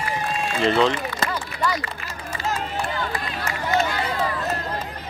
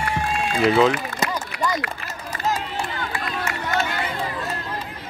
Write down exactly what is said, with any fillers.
Y el gol.